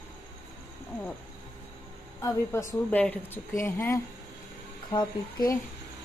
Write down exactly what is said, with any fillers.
और अभी पशु बैठ चुके हैं खा पी के।